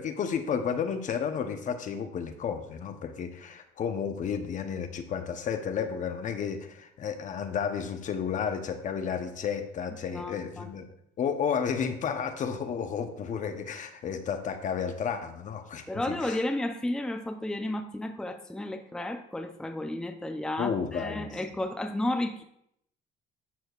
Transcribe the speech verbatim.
Perché così poi quando non c'erano rifacevo quelle cose, no? Perché comunque io negli anni del cinquantasette, all'epoca non è che eh, andavi sul cellulare, cercavi la ricetta, cioè, No, infatti. eh, o, o avevi imparato oppure che ti attaccavi al tram, no? Però Quindi, devo dire, mia figlia mi ha fatto ieri mattina a colazione le crepe con le fragoline oh, tagliate e buonissimo. cose, non ricche